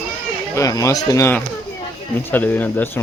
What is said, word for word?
મસ્ત ના દેવીના દર્શન